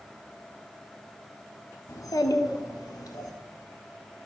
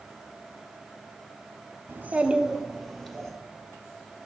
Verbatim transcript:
Aduh.